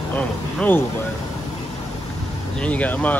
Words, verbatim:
I don't know, but then you got my